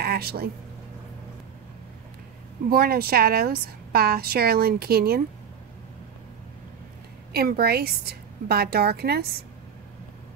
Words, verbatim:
Ashley. Born of Shadows by Sherilyn Kenyon. Embraced by Darkness